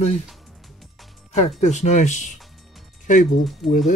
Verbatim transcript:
pack this nice cable with it.